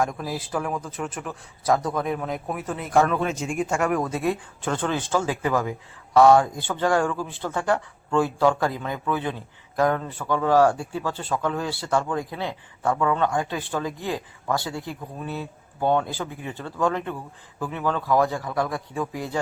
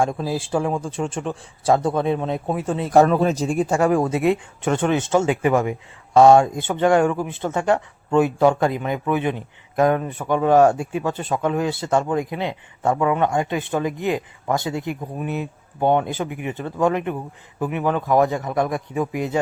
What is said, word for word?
আর ওখানে স্টলের মতো ছোটো ছোটো চার দোকানের মানে কমই তো নেই, কারণ ওখানে যেদিকেই তাকাবে ওদিকেই ছোটো ছোটো স্টল দেখতে পাবে। আর এসব জায়গায় ওরকম স্টল থাকা দরকারি মানে প্রয়োজনীয়, কারণ সকালবেলা দেখতেই পাচ্ছ সকাল হয়ে এসছে। তারপর এখানে তারপর আমরা আরেকটা স্টলে গিয়ে পাশে দেখি ঘুগনি বন এসব বিক্রি হচ্ছিলো, তো ভাবলাম একটু ঘুগনি বনও খাওয়া যাক, হালকা হালকা খিদেও পেয়ে যায়।